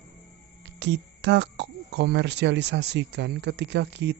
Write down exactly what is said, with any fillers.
kita komersialisasikan ketika kita